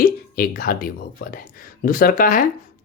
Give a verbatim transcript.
एक घातीय बहुपद है। दूसरा का है